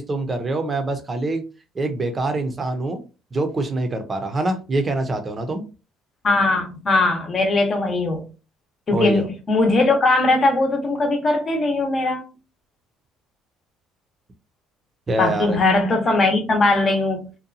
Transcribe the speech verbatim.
तुम कर रहे हो, मैं बस खाली एक बेकार इंसान हूँ जो कुछ नहीं कर पा रहा, है ना? ये कहना चाहते हो ना तुम? हाँ हाँ, मेरे लिए तो वही हो, क्योंकि वही हो। मुझे जो काम रहता है वो तो तुम कभी करते नहीं हो मेरा। क्या बाकी यार? घर तो सब मैं ही संभाल रही हूँ।